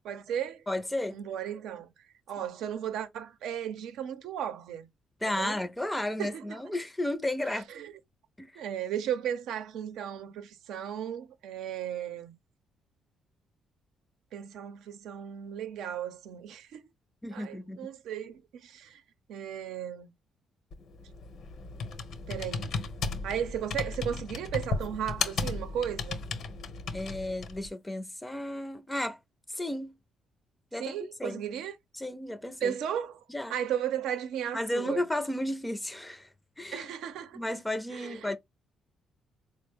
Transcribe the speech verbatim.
Pode ser? Pode ser? Bora então. Ó, só não vou dar é, dica muito óbvia, tá bom? Tá, claro, né? Senão não tem graça. É, deixa eu pensar aqui então, uma profissão. é, pensar uma profissão legal, assim. Ai, não sei. Peraí. Aí, você consegue, você conseguiria pensar tão rápido assim numa coisa? É, deixa eu pensar. Ah, sim, já até Sim? pensei. Conseguiria? Sim, já pensei. Pensou? Já. Ah, então eu vou tentar adivinhar a Mas eu nunca sua. faço muito difícil. Mas pode, pode.